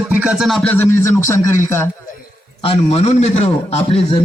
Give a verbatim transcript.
पिकाचं आपल्या जमिनीचं नुकसान करेल का? आणि म्हणून मित्र आपली जमीन